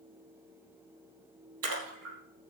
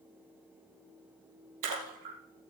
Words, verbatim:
(no speech)